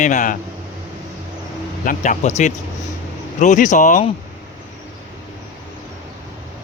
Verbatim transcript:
มาหลังจากเปิดสวิตช์รูที่สอง